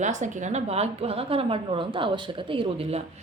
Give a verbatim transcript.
Glass ಅಂಕಿಗಳನ್ನ ಭಾಗ ಭಾಗಾಕಾರ ಮಾಡಿ ನೋಡುವಂಥ ಅವಶ್ಯಕತೆ ಇರುವುದಿಲ್ಲ.